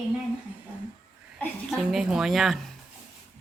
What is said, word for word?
เก่งในหัวย่าน